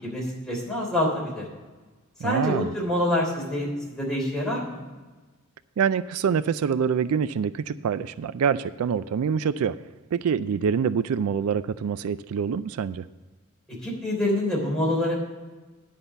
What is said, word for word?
gibi stresini azaltabilir. Sence bu tür A! molalar sizde, sizde de işe yarar mı? Yani kısa nefes araları ve gün içinde küçük paylaşımlar gerçekten ortamı yumuşatıyor. Peki liderin de bu tür molalara katılması etkili olur mu sence? Ekip liderinin de bu molalara